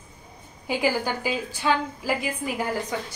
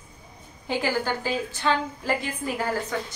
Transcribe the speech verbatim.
हे केलं तर ते छान लगेच निघालं स्वच्छ.